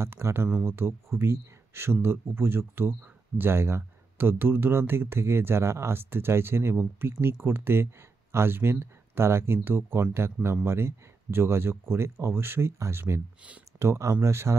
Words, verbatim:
রাত কাটানোর মতো খুবই সুন্দর উপযুক্ত জায়গা। তো দূর দূরান্ত থেকে যারা আসতে চাইছেন এবং পিকনিক করতে আসবেন তারা কিন্তু কন্ট্যাক্ট নাম্বারে যোগাযোগ করে অবশ্যই আসবেন। তো আমরা সারা